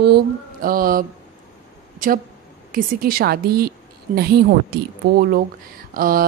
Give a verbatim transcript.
तो जब किसी की शादी नहीं होती वो लोग